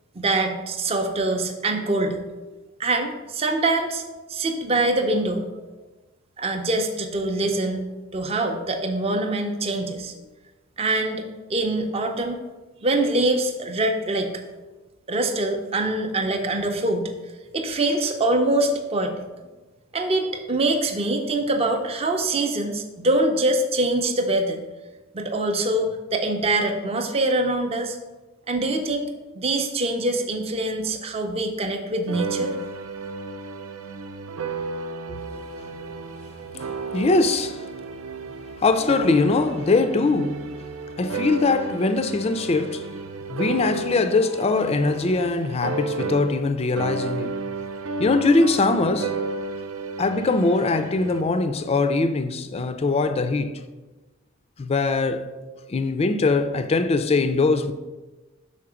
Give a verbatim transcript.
that soft and cold, and sometimes sit by the window uh, just to listen to how the environment changes. And in autumn, when leaves red like rustle un, un- like underfoot, it feels almost poetic. And it makes me think about how seasons don't just change the weather, but also the entire atmosphere around us. And do you think these changes influence how we connect with nature? Yes, absolutely, you know, they do. I feel that when the season shifts, we naturally adjust our energy and habits without even realizing it. You know, during summers, I become more active in the mornings or evenings uh, to avoid the heat, where in winter I tend to stay indoors